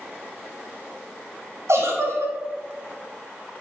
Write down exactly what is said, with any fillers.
(no speech)